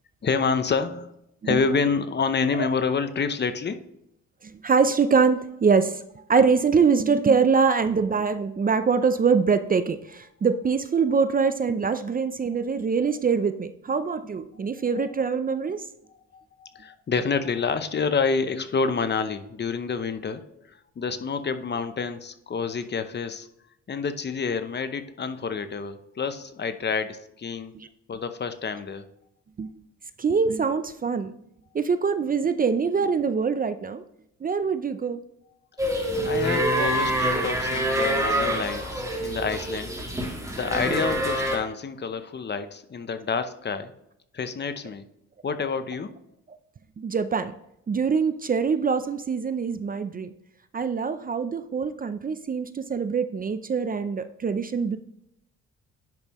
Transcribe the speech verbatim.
Hey Mansa, have you been on any memorable trips lately? Hi Shrikant. Yes, I recently visited Kerala and the back- backwaters were breathtaking. The peaceful boat rides and lush green scenery really stayed with me. How about you? Any favorite travel memories? Definitely. Last year I explored Manali during the winter. The snow-capped mountains, cozy cafes, and the chilly air made it unforgettable. Plus, I tried skiing for the first time there. Skiing sounds fun. If you could visit anywhere in the world right now, where would you go? I have always dreamed of seeing the northern lights in the Iceland. The idea of those dancing colorful lights in the dark sky fascinates me. What about you? Japan. During cherry blossom season is my dream. I love how the whole country seems to celebrate nature and tradition